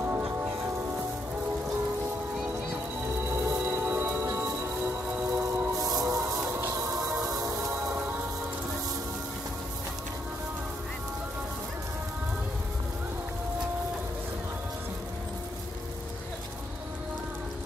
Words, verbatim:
(no speech)